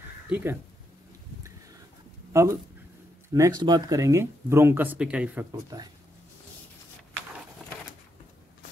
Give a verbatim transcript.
ठीक है। अब नेक्स्ट बात करेंगे ब्रोंकस पे क्या इफेक्ट होता है।